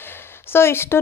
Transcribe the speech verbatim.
so ಇಷ್ಟು